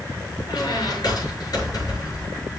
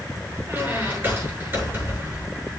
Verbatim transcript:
(no speech)